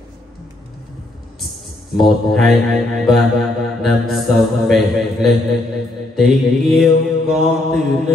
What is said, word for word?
Một, hai, ba, năm, sáu, bảy lên. Tình yêu có từ